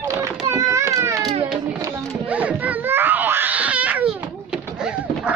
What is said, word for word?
Iya, ini tulang.